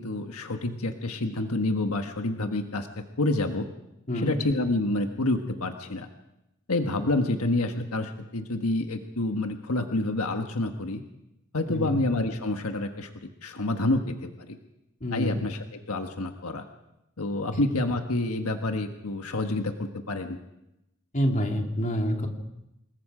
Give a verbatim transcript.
তো সঠিক যে একটা সিদ্ধান্ত নেব বা সঠিকভাবে এই কাজটা করে যাব, সেটা হুম। ঠিক আমি মানে করে উঠতে পারছি না। তাই ভাবলাম যে এটা নিয়ে আসলে কারো সাথে যদি একটু মানে খোলাখুলিভাবে আলোচনা করি, হয়তোবা হুম। আমি আমার এই সমস্যাটার একটা সঠিক সমাধানও পেতে পারি। তাই হুম। আপনার সাথে একটু আলোচনা করা। তো আপনি কি আমাকে এই ব্যাপারে একটু সহযোগিতা করতে পারেন? হ্যাঁ ভাই, আপনার কথা